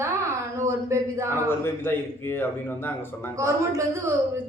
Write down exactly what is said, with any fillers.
தான் ஒரு பேபி தான் ஒரு பேபி தான் இருக்கு அப்படின்னு வந்து அங்க சொன்னாங்க. கவர்மெண்ட்ல இருந்து